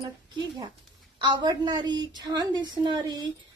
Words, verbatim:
नक्की घ्या. आवडणारी, छान दिसणारी